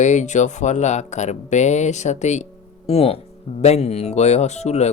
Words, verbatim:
এই জফলা আকার বে সাথে উ ব্যাং গয় হসুল